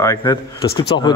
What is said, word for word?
eignet. Das gibt es auch